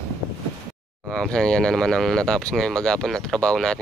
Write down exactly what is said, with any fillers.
Mga kamsan, yan na naman ang natapos ngayon maghapon na trabaho natin.